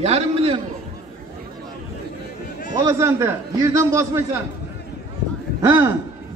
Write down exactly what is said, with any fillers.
Yarım milyon. Olasan da yerden basmaysan. Ha?